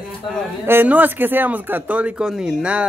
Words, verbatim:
Eh, no es que seamos católicos ni nada.